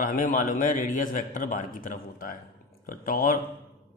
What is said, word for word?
हमें मालूम है रेडियस वेक्टर बाहर की तरफ होता है, तो टॉर